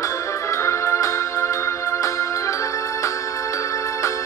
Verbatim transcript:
(no speech)